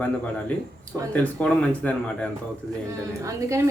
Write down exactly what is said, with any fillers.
ఇబ్బంది పడాలి. సో తెలుసుకోవడం మంచిది అనమాట ఎంత అవుతుంది ఏంటనేది. అందుకని